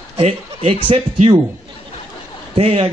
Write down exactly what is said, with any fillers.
E- except you. Teie